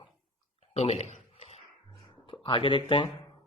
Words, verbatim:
तो मिलेंगे। तो आगे देखते हैं।